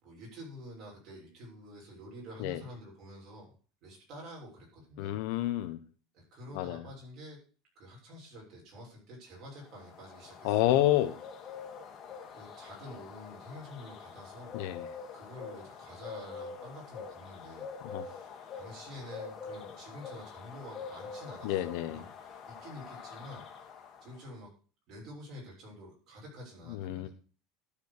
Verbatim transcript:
뭐 유튜브나 그때 유튜브에서 요리를 하는 네. 사람들을 보면서 레시피 따라하고 그랬거든요. 음. 네 그러다가 맞아요. 빠진 게 그 학창 시절 때 중학생 때 제과제빵에 빠지기 시작했어요. 어. 그 작은 오븐 생일 선물로 받아서 네. 그걸로 이제 과자랑 빵 같은 걸 굽는데 어. 당시에는 그런 지금처럼 정보가 많지는 않았어요. 네네. 물론 있긴 있겠지만 지금처럼 막 레드오션이 될 정도로 가득하지는 음. 않았거든요.